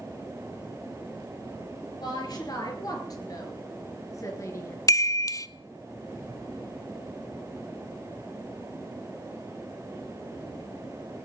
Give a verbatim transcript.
Why should I want to know? Said Lady Henry.